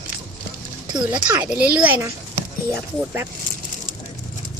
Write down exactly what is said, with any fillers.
ถือแล้วถ่ายไปเรื่อยๆนะเดี๋ยวพูดแป๊บ